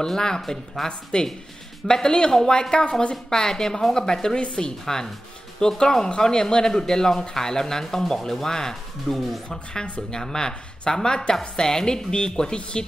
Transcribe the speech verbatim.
ล่างเป็นพลาสติกแบตเตอรี่ของ วาย เก้า สองพันสิบแปดเนี่ยมาพร้อมกับแบตเตอรี่ สี่พัน ตัวกล้องของเขาเนี่ยเมื่อนักดุดได้ลองถ่ายแล้วนั้นต้องบอกเลยว่าดูค่อนข้างสวยงามมากสามารถจับแสงได้ดีกว่าที่คิด